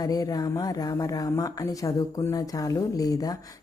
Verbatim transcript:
హరే రామ రామ రామ అని చదువుకున్నా చాలు, లేదా